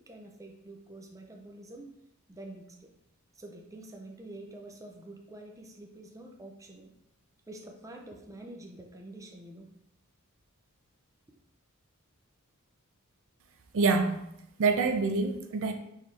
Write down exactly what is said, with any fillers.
can affect glucose metabolism the next day. So getting seven to eight hours of good quality sleep is not optional. It's the part of managing the condition, you know. Yeah, that I believe that